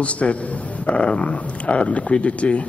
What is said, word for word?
Posted um, our liquidity